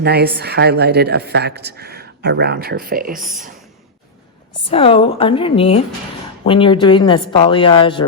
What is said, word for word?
nice highlighted effect around her face. So underneath, when you're doing this balayage or